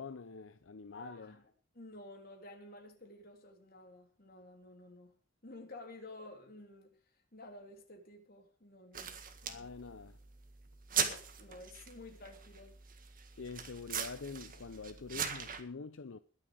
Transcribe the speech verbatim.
animales. No, no, de animales peligrosos nada, nada, no, no, no. Nunca ha habido mmm, nada de este tipo, no, no. Nada de nada. No, es muy tranquilo. ¿Y en seguridad en, cuando hay turismo, sí mucho, no?